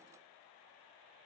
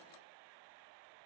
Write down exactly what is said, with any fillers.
(no speech)